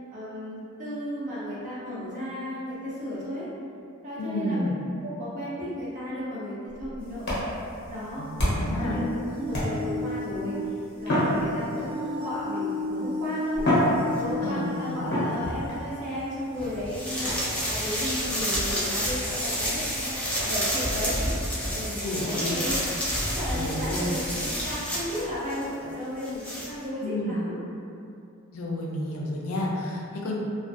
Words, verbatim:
ờm, tư mà người ta mở ra người ta sửa thôi ấy. Đó, cho nên là mình Ừm. không có quen biết người ta đâu mà người ta cho mình nợ. Đó, xong À. rồi một tuần vừa qua rồi là người ta cũng gọi mình tối hôm qua luôn. Tối hôm qua người ta gọi là "Ờ, em thuê xe anh xong rồi đấy em, ơ, có đi mình gửi hóa đơn cho em ấy." Để chuyển tới mình gửi đấy thì chắc là hiện tại thì chúng ta không biết là vay mượn ở đâu nên mình cũng đang rối rít lắm. Rồi, mình hiểu rồi nha. Thế coi